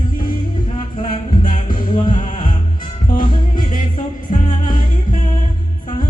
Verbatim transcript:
ถ้าครั้งดังว่าขอให้ได้สบสายตาสา